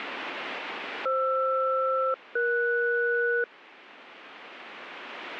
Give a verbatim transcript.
(no speech)